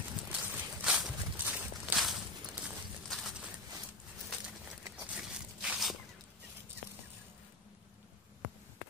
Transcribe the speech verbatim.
(no speech)